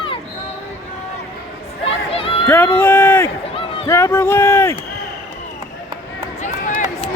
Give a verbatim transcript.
Grab a leg! Grab her leg!